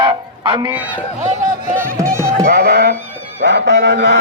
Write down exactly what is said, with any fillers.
आम्ही बाबा